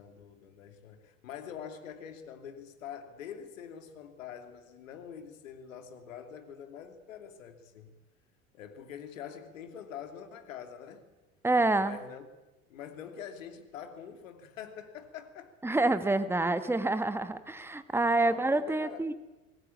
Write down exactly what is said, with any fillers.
do, da história. Mas eu acho que a questão deles, estar, deles serem os fantasmas e não eles serem os assombrados é a coisa mais interessante, assim. É porque a gente acha que tem fantasmas na casa, né? É. Mas não, mas não que a gente tá com um fantasma. É verdade. Ai, agora eu tenho que